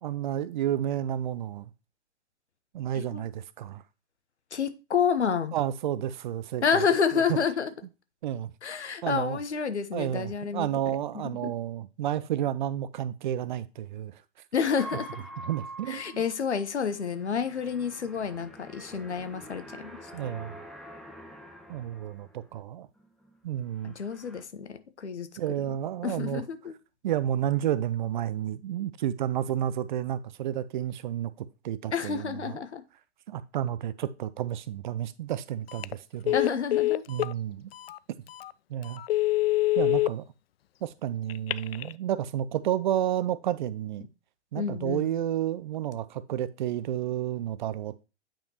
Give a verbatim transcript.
あんな有名なものないじゃないですか。キッコーマン。ああ、そうです。正解です。ええ。ああ、面の、白いですね。ダジええ、ャレみたい。あの、あの、前振りは何も関係がないというやつですよね。えーすごい、そうですね。前振りにすごいなんか一瞬悩まされちゃいましえた。え、ああいうのとか。うん。上手ですね。クイズええ、作り。あの、いや、もう何十年も前に聞いた謎々で、なんかそれだけ印象に残っていたというのがあったので、ちょっと試しに試し出してみたんですけど、うん。ね、いや、なんか、確かに、なんかその言葉の陰に、なんかどういうんうん。うものが隠れているのだろ